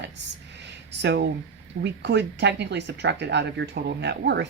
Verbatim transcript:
So we could technically subtract it out of your total net worth,